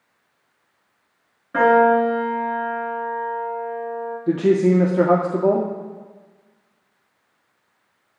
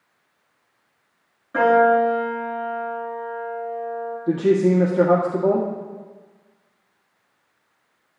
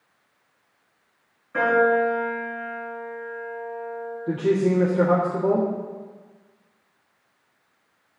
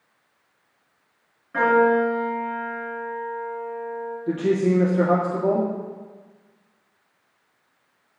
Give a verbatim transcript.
Did she see Mister Huxtable?